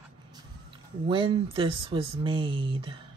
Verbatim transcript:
when this was made,